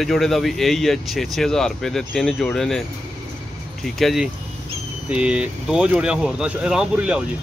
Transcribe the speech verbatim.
जोड़े का भी यही है छे छे हज़ार रुपये के तीन जोड़े ने, ठीक है जी। तो दो जोड़ियां होर दा रामपुरी लियाओ जी।